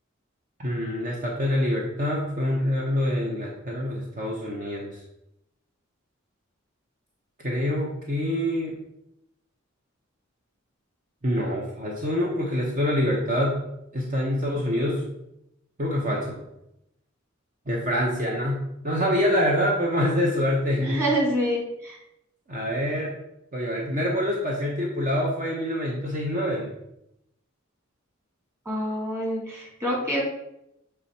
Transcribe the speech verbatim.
Mm, la Estatua de la Libertad fue un regalo de Inglaterra a los Estados Unidos. Creo que... No, falso, ¿no? Porque la Estatua de la Libertad está en Estados Unidos. Creo que falso. De Francia, ¿no? No sabía, la verdad, fue más de suerte mía. A ver, oye, el primer vuelo espacial tripulado fue en mil novecientos sesenta y nueve. Ay, creo que